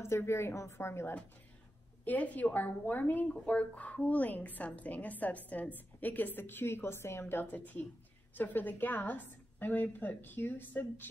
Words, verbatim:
their very own formula. If you are warming or cooling something, a substance, it gets the Q equals sum delta T. So for the gas, I'm going to put Q sub G